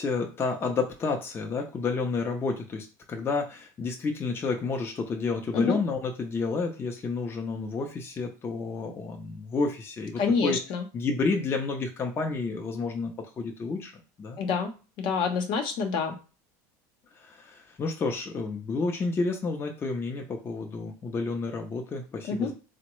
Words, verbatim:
Те та адаптация, да, к удаленной работе. То есть, когда действительно человек может что-то делать Мгм. удаленно, он это делает. Если нужен он в офисе, то он в офисе. И вот такой Конечно. гибрид для многих компаний, возможно, подходит и лучше, да? Да, да, однозначно да. Ну что ж, э, было очень интересно узнать твое мнение по поводу удаленной работы. Спасибо з Мгм.